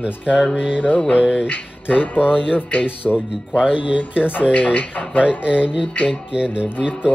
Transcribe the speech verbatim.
is carried away. Tape on your face so you quiet can say. Right, and you thinking if we thought